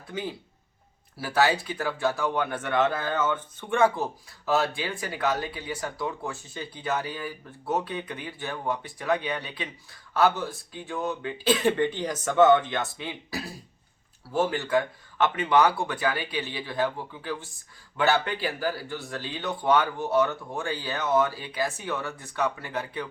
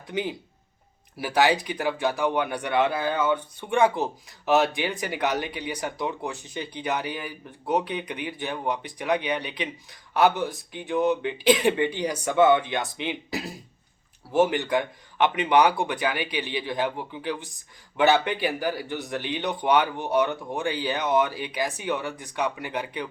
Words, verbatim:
आदमी नताइज की तरफ जाता हुआ नजर आ रहा है और सुगरा को जेल से निकालने के लिए सरतोड़ कोशिशें की जा रही हैं। गो के कदीर जो है वो वापस चला गया है, लेकिन अब उसकी जो बेटी बेटी है सबा और यास्मीन वो मिलकर अपनी माँ को बचाने के लिए जो है वो, क्योंकि उस बुढ़ापे के अंदर जो जलील व ख्वार वो औरत हो रही है और एक ऐसी औरत जिसका अपने घर के